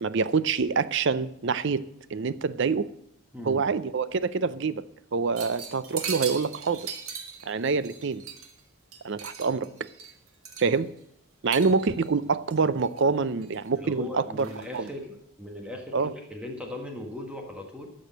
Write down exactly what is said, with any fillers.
ما بياخدش اكشن ناحيه ان انت تضايقه، هو مم. عادي، هو كده كده في جيبك، هو انت هتروح له هيقول لك حاضر، عينيا الاتنين، انا تحت امرك، فاهم؟ مع انه ممكن يكون اكبر مقاما، يعني ممكن اللي يكون هو اكبر من مقام. الاخر من الاخر اه كده اللي انت ضامن وجوده على طول